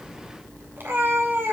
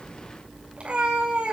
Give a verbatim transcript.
(no speech)